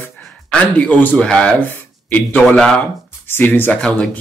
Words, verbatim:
and they also have a dollar savings account that